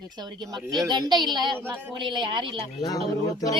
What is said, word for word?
ಅವರಿಗೆ ಮಕ್ಕಳು ಗಂಡ ಇಲ್ಲ ಕೋಳಿ ಇಲ್ಲ ಯಾರಿಲ್ಲ ಅವರು ಒಬ್ಬರೇ